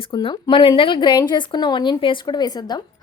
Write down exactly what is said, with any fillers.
వేసుకుందాం. మనం ఇందాక గ్రైండ్ చేసుకున్న ఆనియన్ పేస్ట్ కూడా వేసేద్దాం.